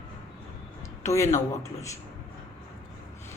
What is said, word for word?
तो हे नववा क्लोज.